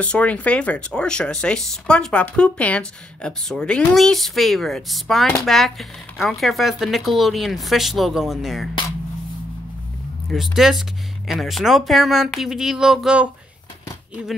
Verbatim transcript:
Assorting favorites, or should I say SpongeBob Poop Pants assorting least favorites. Spine back. I don't care if it has the Nickelodeon fish logo in there. There's disc, and there's no Paramount D V D logo. Even